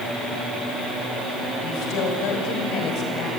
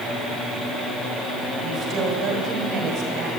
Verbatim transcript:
Still thirteen minutes now.